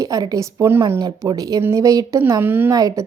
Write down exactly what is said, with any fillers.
അര ടീസ്പൂൺ മഞ്ഞൾപ്പൊടി എന്നിവയിട്ട് നന്നായിട്ട്